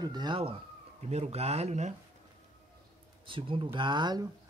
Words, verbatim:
dela, ó. Primeiro galho, né? Segundo galho.